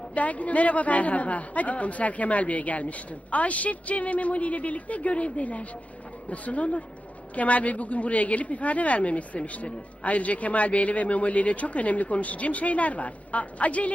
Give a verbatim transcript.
Belgin Hanım. Merhaba Belgin Hanım. Merhaba. Hadi. Komiser Kemal Bey'e gelmiştim. Ayşet, Cem ve Memoli ile birlikte görevdeler. Nasıl olur? Kemal Bey bugün buraya gelip ifade vermemi istemişti. Ayrıca Kemal Bey'le ve Memoli ile çok önemli konuşacağım şeyler var. A acele